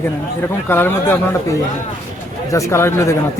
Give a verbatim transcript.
এরকম কালারের মধ্যে আপনারা পেয়ে যাবেন। জাস্ট কালারগুলো দেখেন।